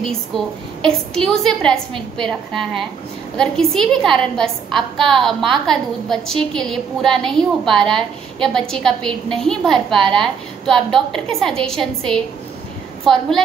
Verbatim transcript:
Babies को exclusive breast milk पे रखना है। अगर किसी भी कारणवश आपका माँ का दूध बच्चे के लिए पूरा नहीं हो पा रहा है या बच्चे का पेट नहीं भर पा रहा है तो आप डॉक्टर के सजेशन से फॉर्मूला